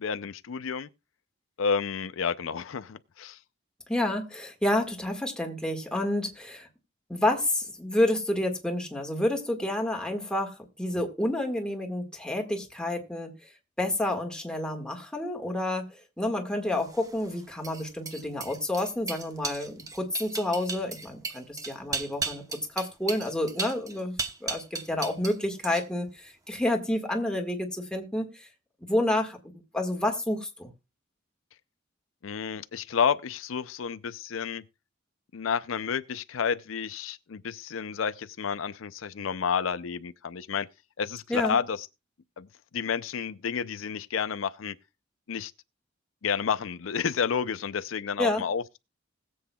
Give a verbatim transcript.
während dem Studium. Ähm, ja, genau. Ja, ja, total verständlich. Und was würdest du dir jetzt wünschen? Also, würdest du gerne einfach diese unangenehmen Tätigkeiten besser und schneller machen? Oder, ne, man könnte ja auch gucken, wie kann man bestimmte Dinge outsourcen? Sagen wir mal, Putzen zu Hause. Ich meine, du könntest dir einmal die Woche eine Putzkraft holen. Also, ne, äh, es gibt ja da auch Möglichkeiten, kreativ andere Wege zu finden. Wonach also, was suchst du? Hm, ich glaube, ich suche so ein bisschen nach einer Möglichkeit, wie ich ein bisschen, sage ich jetzt mal in Anführungszeichen, normaler leben kann. Ich meine, es ist Ja, klar, dass, äh, die Menschen Dinge, die sie nicht gerne machen, nicht gerne machen. Ist ja logisch und deswegen dann auch mal ja. auf